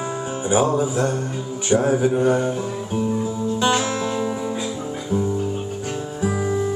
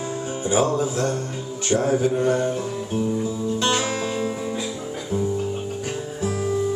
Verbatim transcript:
and all of that driving around.